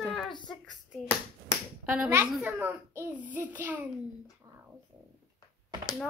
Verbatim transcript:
Uh, sixty. Maximum is ten thousand. No.